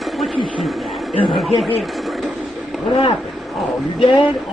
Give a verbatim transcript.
What you shoot at? What happened? Oh, you dead?